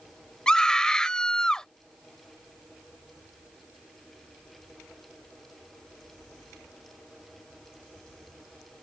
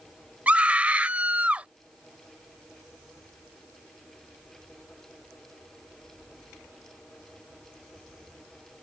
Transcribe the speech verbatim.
(no speech)